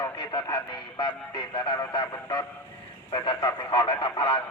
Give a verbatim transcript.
ที่สถานีบ้านดินและทางรถไฟบนรถเพื่อจะสอบสิ่งของและทำพลัง